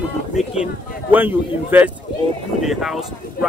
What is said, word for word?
you'll be making when you invest or build a house.